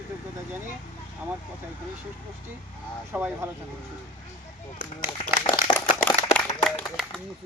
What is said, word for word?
কৃতজ্ঞতা জানিয়ে আমার কথা এখানে শেষ করছি। সবাই ভালো থাকুন।